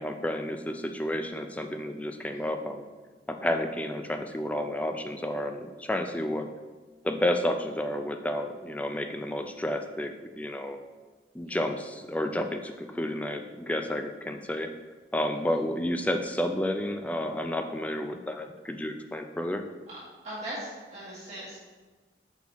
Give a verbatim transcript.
I'm fairly new to the situation. It's something that just came up. I'm, I'm panicking. I'm trying to see what all my options are. I'm trying to see what the best options are without, you know, making the most drastic, you know, jumps or jumping to conclusion, I guess I can say. Um, but you said subletting. Uh, I'm not familiar with that. Could you explain further? Um, that's